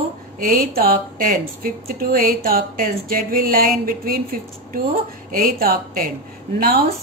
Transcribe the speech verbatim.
eighth octants, fifth to eighth octants. Z will lie in between fifth to eighth octant. Now